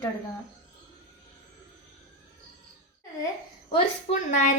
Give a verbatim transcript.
ഒരു സ്പൂൺ നാരങ്ങ